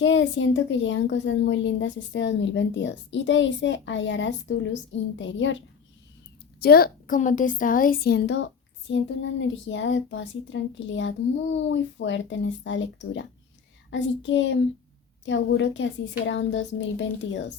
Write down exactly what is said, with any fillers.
que siento que llegan cosas muy lindas este dos mil veintidós. Y te dice, hallarás tu luz interior. Yo, como te estaba diciendo, siento una energía de paz y tranquilidad muy fuerte en esta lectura. Así que te auguro que así será un dos mil veintidós.